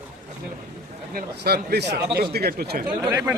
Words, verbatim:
Sir please sir కొద్దిగా ఎట్టు వచ్చేయండి.